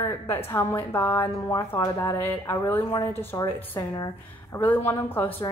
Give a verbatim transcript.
that time went by and the more I thought about it, I really wanted to start it sooner. I really want them closer